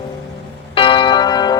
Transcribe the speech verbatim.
(no speech)